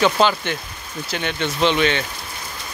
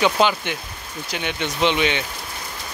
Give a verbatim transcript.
Că parte în ce ne dezvăluie